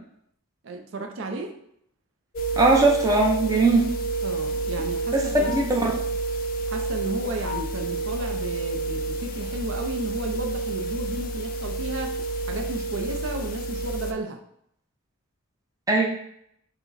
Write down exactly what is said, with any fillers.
اتفرجت عليه؟ اه شفته، اه جميل. اه يعني بس حاسه كتير طبعا. حاسه ان هو يعني كان طالع بفكره حلوه قوي، ان هو يوضح ان الظروف دي ممكن يحصل فيها حاجات مش كويسه والناس مش واخده بالها. ايوه